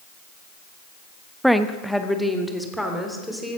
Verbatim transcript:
Frank had redeemed his promise to see